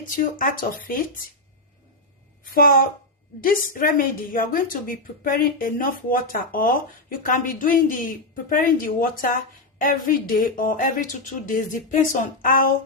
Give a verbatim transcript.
you out of it. For this remedy, you are going to be preparing enough water, or you can be doing the preparing the water every day or every two two days, depends on how